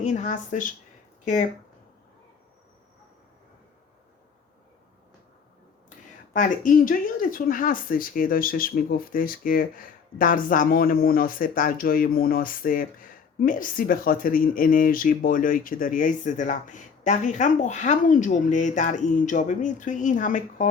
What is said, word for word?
این هستش که بله اینجا یادتون هستش که داشتش میگفتش که در زمان مناسب، در جای مناسب. مرسی به خاطر این انرژی بالایی که داری عزیز دلم. دقیقاً با همون جمله در اینجا ببینید توی این همه کار